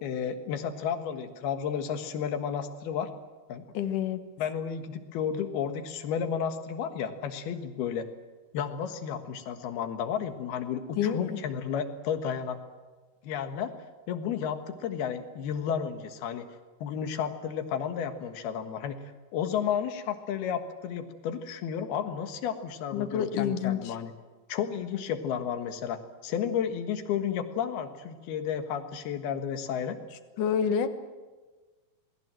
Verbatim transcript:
Ee, mesela Trabzon'da, Trabzon'da mesela Sümele Manastırı var. Ben, ben Evet. oraya gidip gördüm. Oradaki Sümele Manastırı var ya, hani şey gibi böyle, ya nasıl yapmışlar zamanında var ya bunu, hani böyle Değil uçurum mi? kenarına da dayanan yerler ve bunu yaptıkları yani yıllar öncesi, hani bugünün şartlarıyla falan da yapmamış adamlar. Hani o zamanın şartlarıyla yaptıkları yapıtları düşünüyorum. Abi nasıl yapmışlar bunu Bak o da diyorum kendi kendime ilginç. hani. Çok ilginç yapılar var mesela. Senin böyle ilginç gördüğün yapılar var mı? Türkiye'de, farklı şehirlerde vesaire. Şöyle